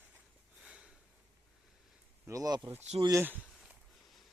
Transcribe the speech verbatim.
Бджола працює.